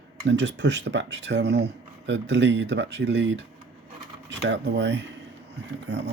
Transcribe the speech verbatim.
and then just push the battery terminal, the, the lead, the battery lead, just out the way. Make it go out the